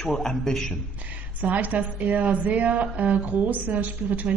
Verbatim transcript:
ambition. Sah ich, dass er sehr äh, große spirituelle